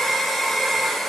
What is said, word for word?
(no speech)